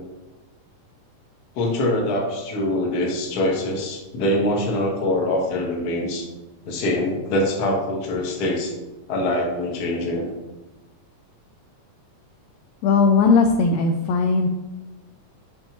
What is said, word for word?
Culture adapts through these choices. The emotional core often remains the same. That's how culture stays alive and changing. Well, one last thing I find